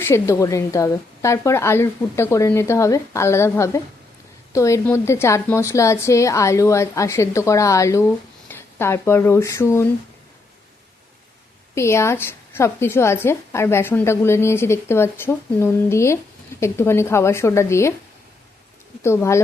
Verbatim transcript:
সেদ্ধ করে নিতে হবে। তারপর আলুর পুরটা করে নিতে হবে আলাদাভাবে। তো এর মধ্যে চাট মশলা আছে, আলু আর সেদ্ধ করা আলু, তারপর রসুন, পেঁয়াজ সব কিছু আছে। আর বেসনটা গুলে নিয়েছি দেখতে পাচ্ছ, নুন দিয়ে একটুখানি খাবার সোডা দিয়ে। তো ভালো